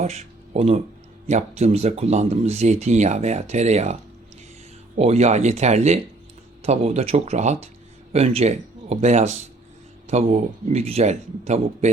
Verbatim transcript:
var. Onu yaptığımızda kullandığımız zeytinyağı veya tereyağı, o yağ yeterli. Tavuğu da çok rahat. Önce o beyaz tavuğu bir güzel tavuk beyaz